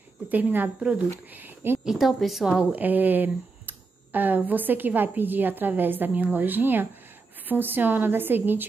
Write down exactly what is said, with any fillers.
determinado produto. Então, pessoal, é, uh, você que vai pedir através da minha lojinha, funciona da seguinte